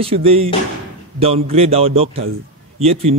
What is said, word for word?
Should they downgrade our doctors? Yet we